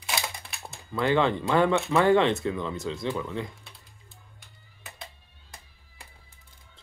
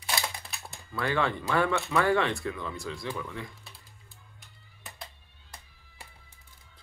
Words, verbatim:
前側に、前、前側につけるのがミソですね、これはね。